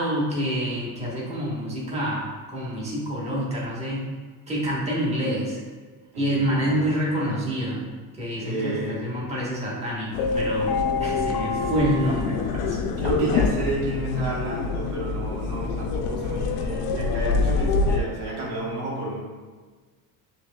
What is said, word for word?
que, que hace como música como muy psicológica, no sé, que canta en inglés. Y el man es muy reconocido, que dicen que hasta ese Eh, man parece satánico, pero se me fue el nombre, parce. Creo que ya sé de quién me está hablando, pero no, no, tampoco se me... eh, que había, hecho que se había cambiado un ojo por uno.